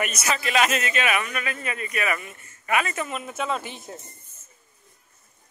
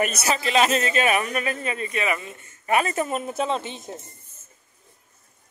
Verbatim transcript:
पैसा खिलाने जी कह रहा हम नहीं है जी कह रहा हम खाली तो मन चलो ठीक है।